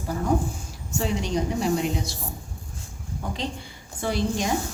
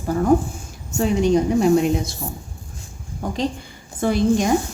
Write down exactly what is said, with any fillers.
பண்ணணும். ஸோ இது நீங்கள் வந்து மெமரியில் வச்சுக்கோங்க. ஓகே, ஸோ இங்கே